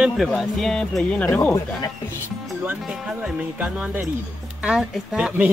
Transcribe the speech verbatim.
Siempre va, siempre y en la rebusca. Lo han dejado, el mexicano anda herido. Ah, está.